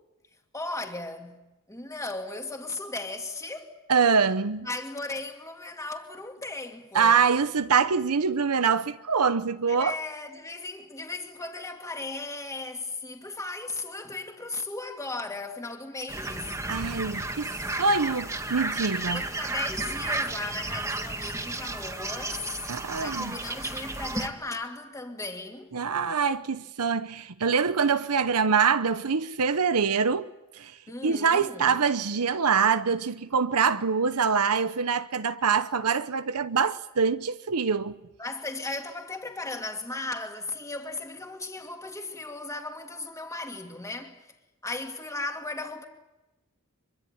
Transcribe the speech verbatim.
Olha, não, eu sou do Sudeste, Hã. mas morei em Blumenau por um tempo. Ai, o sotaquezinho de Blumenau ficou, não ficou? É, de vez em de vez em quando ele aparece. Por falar em sul, eu tô indo para o sul agora, final do mês. Ai, que sonho, me diga. Vou ficar dez dias lá na casa de um amigo em Canoas, e Ai. combinamos de ir pra Gramado também. Ai, que sonho. Eu lembro quando eu fui a Gramado, eu fui em fevereiro e já Hum. estava gelado, eu tive que comprar blusa lá, eu fui na época da Páscoa, agora você vai pegar bastante frio. Bastante. Aí eu estava até preparando as malas, assim, e eu percebi que eu não tinha roupa de frio, eu usava muitas do meu marido, né. Aí fui lá no guarda-roupa